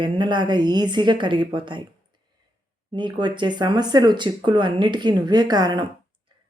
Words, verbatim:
వెన్నలాగా ఈజీగా కరిగిపోతాయి. నీకు వచ్చే సమస్యలు, చిక్కులు అన్నిటికీ నువ్వే కారణం.